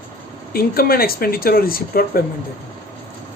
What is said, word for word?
Income and expenditure और receipt और payment है।